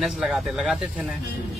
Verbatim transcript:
लगाते लगाते थे ना।